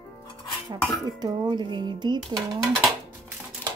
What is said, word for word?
Tapos ito, ilagay nyo dito.